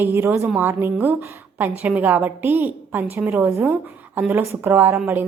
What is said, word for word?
ఈరోజు మార్నింగ్ పంచమి కాబట్టి పంచమి రోజు అందులో శుక్రవారం పడింది